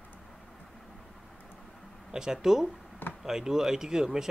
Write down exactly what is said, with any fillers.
I satu, I dua, I tiga. Macam